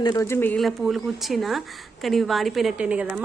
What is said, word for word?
రోజు మిగిలిన పూలు కూర్చిన కానీ వాడిపోయినట్టేనే కదమ్మా.